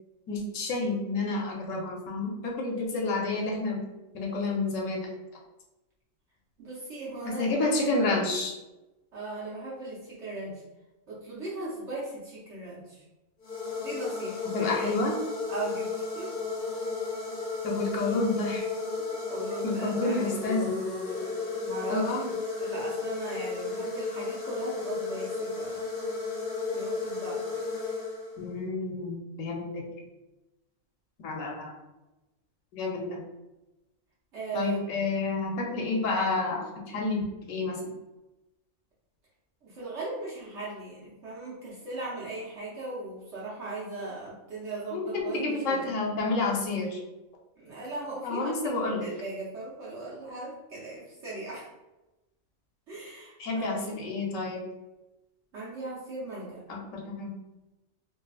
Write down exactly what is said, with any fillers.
مش شاهي ان انا اجربها، فاهمة؟ باكل البيتزا العادية اللي احنا بناكلها من زمان. بصي هو بس انا هجيبها تشيكن رانش. آه انا بحب التشيكن رانش. اطلبيها سبايسي تشيكن رانش، دي نصيحة. هتبقى حلوة. اه جدا. طب والقولون طيب؟ قولون لا القولون بحبه. بيستنزف. طبعا. معرفش. لا اصلا انا يعني بحب الحاجات كلها تبقى سبايسي، ف دي نقطة ضعفي. مم، فهمتك. لا لا لا، جامد ده. طيب آه آه، هتاكلي ايه بقى؟ هتحلي بايه مثلا؟ في الغالب مش هحلي يعني، فاهمة، مكسلة اعمل اي حاجة، وبصراحة عايزة ابتدي اظبط ممكن تجيبي وزني شوية. فاكهة وتعملي عصير. لا هو في اهو لسه عصير في بقولك. التلاجة، فاهم، فلو اقل حاجة كده في السريع. تحبي عصير فاهمة. ايه طيب؟ عندي عصير مانجا. اكتر حاجة.